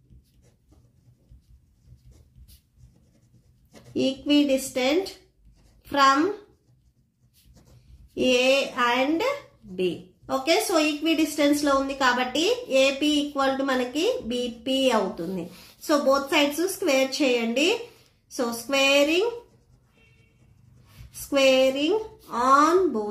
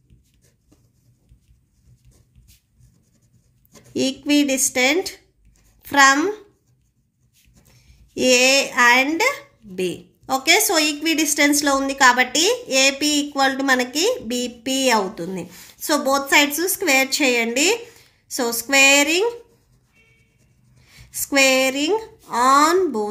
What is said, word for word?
equidistant from A and B. Okay, so equidistance lo undi kabatti A P equal to manaki B P avutundi. So both sides square cheyandi. So squaring squaring on both